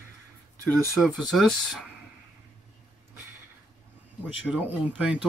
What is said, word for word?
to the surfaces, which I don't want paint